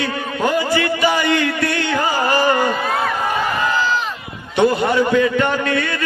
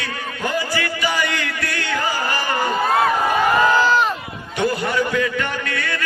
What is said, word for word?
हो जिताई दिया तो हर बेटा नीर